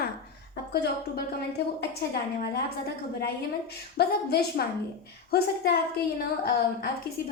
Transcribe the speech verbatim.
हाँ, आपका जो अक्टूबर का मंथ है वो अच्छा जाने वाला है, आप ज़्यादा घबराइए मत, बस आप विश मांगिए। हो सकता है आपके यू नो आप किसी